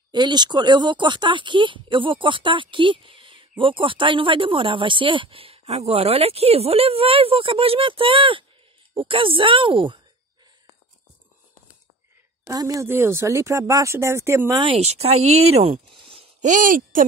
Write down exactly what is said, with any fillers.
Eles, eu vou cortar aqui, eu vou cortar aqui, vou cortar e não vai demorar, vai ser agora. Olha aqui, vou levar e vou acabar de matar o casal. Ai, meu Deus, ali para baixo deve ter mais, caíram. Eita!